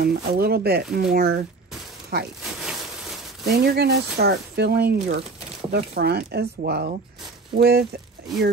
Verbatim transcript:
um, a little bit more height. Then you're going to start filling your the front as well with your